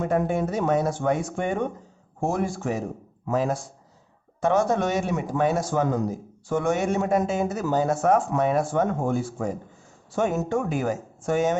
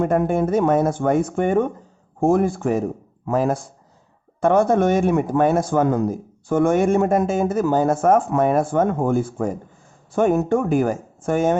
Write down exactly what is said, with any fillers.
Limit అంటే ఏంటిది minus y square whole square minus తర్వాత లోయర్ లిమిట్ మైనస్ వన్ ఉంది. సో లోయర్ లిమిట్ అంటే ఏంటిది minus of minus one whole square so into DY. So ఏమైంది